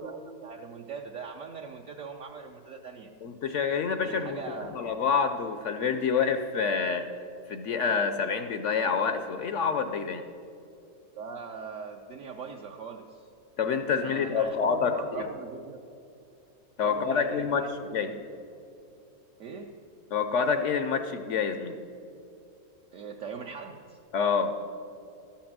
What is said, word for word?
بتاع الريمونتادا ده، عملنا ريمونتادا وهم عملوا ريمونتادا ثانيه. انتوا شغالين يا باشا على بعض، وفالفيردي واقف في الدقيقه سبعين بيضيع وقت، وايه العوض ده يا جدعان؟ الدنيا بايظه خالص. طب انت زميلي توقعاتك توقعاتك ايه الماتش الجاي؟ ايه؟ توقعاتك ايه الماتش الجاي يا زميلي؟ بتاع يوم الاحد؟ اه